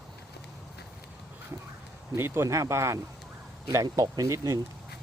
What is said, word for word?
นี่ตัวหน้าบ้านแรงตกไปนิดนึง